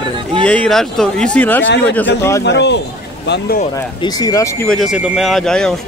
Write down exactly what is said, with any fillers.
यही रश तो इसी रश की वजह से तो आज बंद हो रहा है, इसी रश की वजह से तो मैं आज आया हूँ।